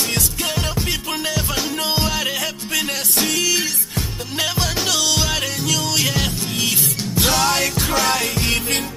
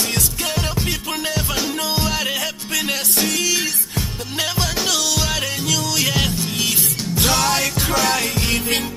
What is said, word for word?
These ghetto people never know what the happiness is. They never know what a New Year's Eve. Dry cry, even